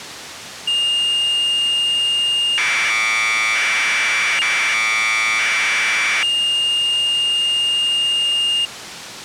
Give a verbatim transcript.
(no speech)